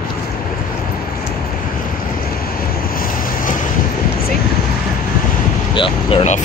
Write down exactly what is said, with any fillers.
See? Yeah, fair enough.